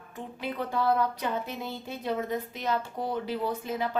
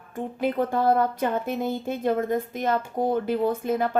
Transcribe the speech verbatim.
टूटने को था और आप चाहते नहीं थे, ज़बरदस्ती आपको डिवोर्स लेना